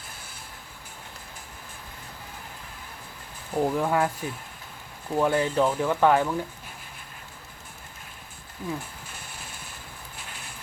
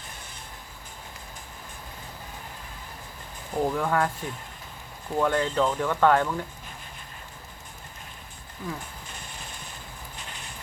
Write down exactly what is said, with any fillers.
โอ้เวลห้าสิบกลัวอะไรดอกเดี๋ยวก็ตายบ้างเนี่ยอืม